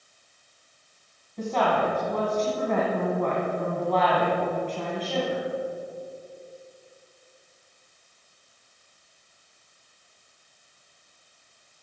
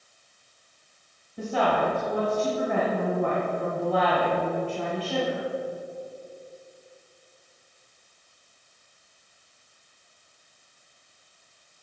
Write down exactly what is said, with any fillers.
Besides, what's to prevent my wife from blabbing when you try to ship her?